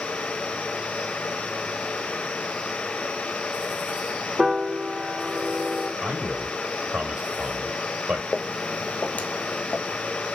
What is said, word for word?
I will, promised Polly, but